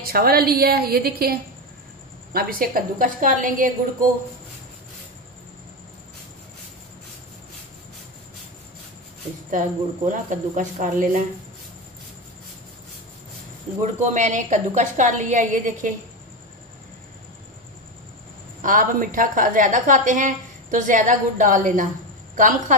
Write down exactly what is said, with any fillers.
अच्छा वाला लिया है, ये देखिए। अब इसे कद्दूकस कर लेंगे गुड़ को। इस तरह गुड़ को ना कद्दूकस कर लेना है। गुड़ को मैंने कद्दूकस कर लिया, ये देखिए। आप मीठा खा ज्यादा खाते हैं तो ज्यादा गुड़ डाल लेना, कम खा